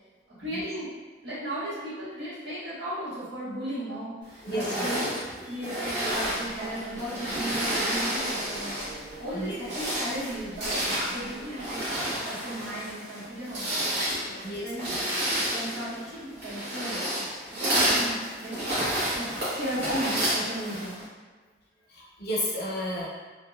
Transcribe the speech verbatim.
creating, like nowadays people create fake account also for bullying, no? Yes. Create fake account and about all this happens silently, but basically it takes person mind and confidence also. Yes. When someone should control it. Yes. Uh,